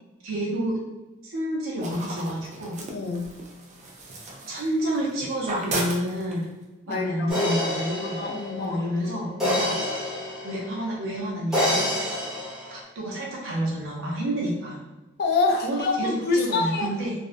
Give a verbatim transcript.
걔도 승질이 엄청 나가지고 어. 천장을 찍어 주기는 말이 안 된다고 어 어. 이러면서 "왜 화나 왜 화났냐?" 각도가 살짝 달라졌나 봐 힘드니까. 어 손이 어떡해 계속 찍어 놔요. 불쌍해. 근데